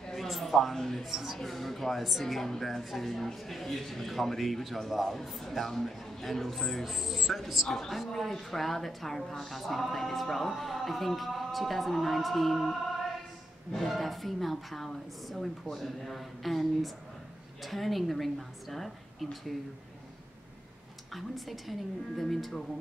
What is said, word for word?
It's fun, it's, it requires singing, dancing, comedy, which I love, um, and also circus skills. I'm really proud that Tyrone Park asked me to play this role. I think two thousand nineteen, that, that female power is so important, and turning the ringmaster into, I wouldn't say turning them into a woman,